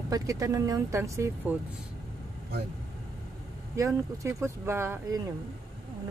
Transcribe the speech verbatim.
Dapat kita nanyuntan seafoods. Fine. Yan, seafoods ba? Yun yun.